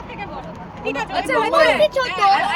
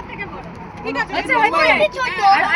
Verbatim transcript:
থেকে বড় ঠিক আছে, আচ্ছা ছোট